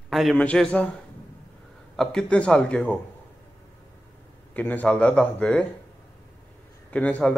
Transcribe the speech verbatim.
हाँ जी मशेर साहब, अब कितने साल के हो? कितने साल दा दस दे, कितने साल